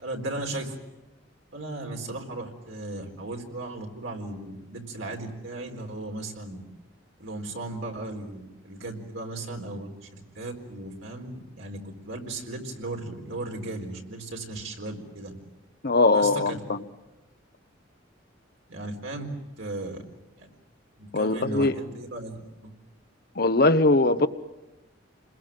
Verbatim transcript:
انا ده اللي انا شايفه. فانا يعني الصراحه رحت آه، حولت بقى على طول على اللبس العادي بتاعي، اللي هو مثلا القمصان بقى ال- الجد بقى مثلا او التيشيرتات، وفاهم يعني كنت بلبس اللبس اللي هو اللي هو الرجالي، مش اللبس مثلا الشباب كده. اه بس ده اه اه كان فاهم. يعني فاهم كنت آه، يعني مكون والله، وقت. انت ايه رايك؟ والله هو